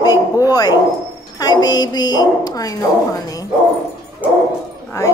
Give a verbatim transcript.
Big boy. Hi, baby. I know, honey. I